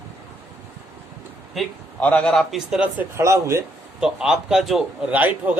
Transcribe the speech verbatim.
ठीक। और अगर आप इस तरह से खड़ा हुए तो आपका जो राइट होगा